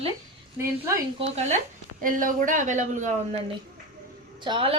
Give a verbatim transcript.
దీంట్లో ఇంకో colour yellow కూడా అవైలబుల్గా ఉందండి. చాలా